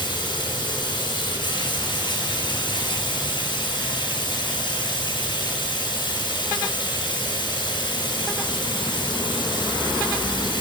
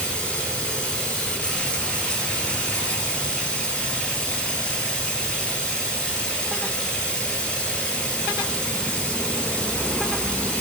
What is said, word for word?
(no speech)